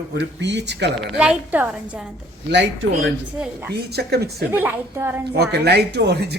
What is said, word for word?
ഒരു പീച്ച് കളറാണ്, light orange ആണ്. ലൈറ്റ് ഓറഞ്ച് പീച്ച് ഒക്കെ മിക്സ്. ഇത് light orange. Okay, light orange